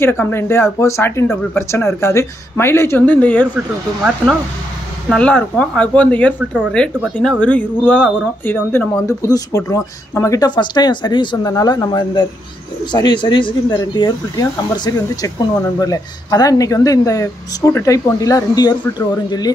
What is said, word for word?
Complaint அது போக சாட்டின் double பிரச்சனை இருக்காது. மைலேஜ் வந்து இந்த ஏர் ஃபில்டருக்கு மாற்றினா நல்லாயிருக்கும். அதுபோல் இந்த ஏர் ஃபில்டரோட ரேட்டு பார்த்திங்கன்னா வெறும் இருபது ரூபா தான் வரும். இதை வந்து நம்ம வந்து புதுசு போட்டுருவோம். நம்மக்கிட்ட ஃபஸ்ட் டைம் சர்வீஸ் வந்தனால நம்ம இந்த சர்வீஸ் சர்வீஸுக்கு இந்த ரெண்டு ஏர் ஃபில்டரையும் கம்பல்சரி வந்து செக் பண்ணுவோம் நண்பர்களே. அதான் இன்றைக்கி வந்து இந்த ஸ்கூட்டர் டைப் வண்டியில் ரெண்டு ஏர் ஃபில்டர் வரும்னு சொல்லி